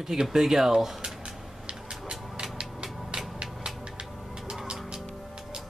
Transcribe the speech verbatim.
Take a big L.